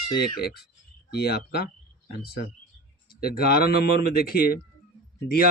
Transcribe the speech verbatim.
सौ एक एक्स, ये आपका आंसर। ग्यारह नंबर में देखिए दिया